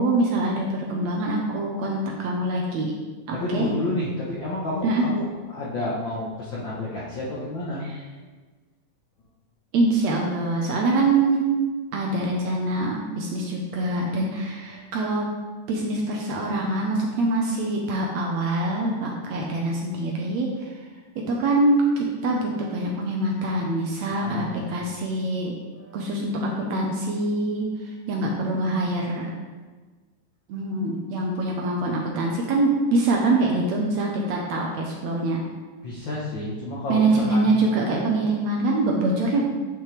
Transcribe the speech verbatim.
Oh, misal ada perkembangan aku kontak kamu lagi. Tapi Oke? nunggu dulu nih, tapi emang kamu Heeh. kamu ada mau pesen aplikasi atau gimana? Insya Allah. Soalnya kan ada rencana bisnis juga. Dan kalau bisnis perseorangan, maksudnya masih tahap awal, pakai dana sendiri, itu kan kita butuh banyak penghematan. Misal aplikasi khusus untuk akuntansi, yang nggak perlu hire hmm, yang punya kemampuan akuntansi kan bisa kan kayak gitu. Misal kita tahu cash flow-nya. Bisa sih, cuma kalau misalkan Manajemennya juga kayak pengiriman kan, bocorin